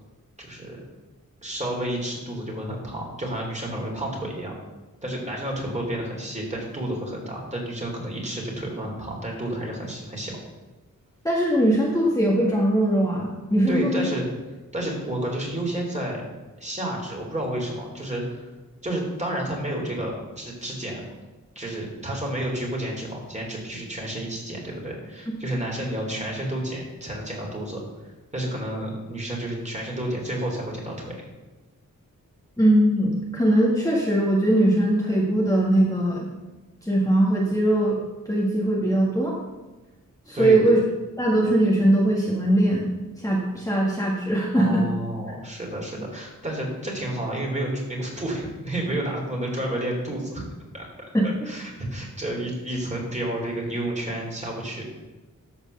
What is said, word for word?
就是稍微一吃肚子就会很胖，就好像女生很容易胖腿一样。但是男生的腿会变得很细，但是肚子会很大。但女生可能一吃就腿会很胖，但是肚子还是很细很小。但是女生肚子也会长肉肉啊，你是对，但说是但是我感觉是优先在下肢，我不知道为什么，就是就是当然他没有这个只只减，就是他说没有局部减脂肪，减脂必须全身一起减，对不对？就是男生你要全身都减才能减到肚子，但是可能女生就是全身都减，最后才会减到腿。嗯，可能确实，我觉得女生腿部的那个脂肪和肌肉堆积会比较多，所以对，为大多数女生都会喜欢练下下下肢。哦，是的，是的，但是这挺好的，因为没有那个部，没没有哪个部能专门练肚子，这一一层膘那个牛肉圈下不去。